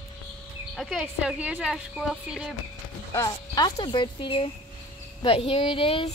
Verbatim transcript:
Okay, so here's our squirrel feeder, uh, after bird feeder, but here it is.